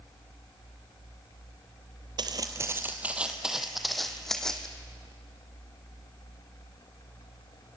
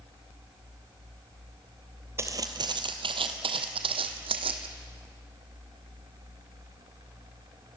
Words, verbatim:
(no speech)